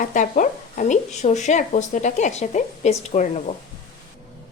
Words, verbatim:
আর তারপর আমি সর্ষে আর পোস্তটাকে একসাথে পেস্ট করে নেব।